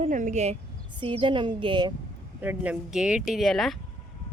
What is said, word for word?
ನಮಗೆ ಸೀದಾ ನಮಗೆ ನೋಡಿ ನಮ್ಮ ಗೇಟ್ ಇದೆಯಲ್ಲ